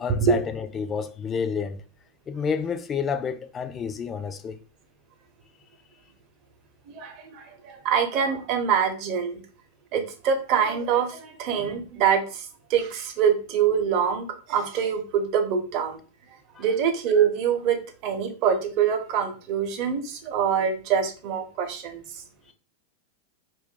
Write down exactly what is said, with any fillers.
uncertainty was brilliant. It made me feel a bit uneasy, honestly. I can imagine. It's the kind of thing that sticks with you long after you put the book down. Did it leave you with any particular conclusions or just more questions?